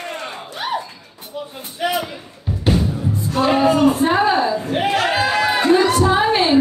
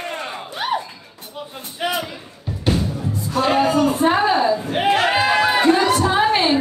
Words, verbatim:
How about some Sabbath? Yeah!